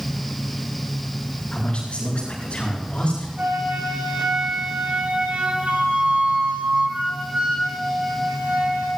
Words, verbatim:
How much this looks like the town of Boston.